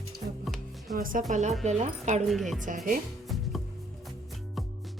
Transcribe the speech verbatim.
असा पाला आपल्याला काढून घ्यायचा आहे.